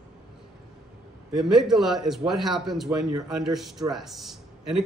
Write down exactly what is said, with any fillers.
The amygdala is what happens when you're under stress.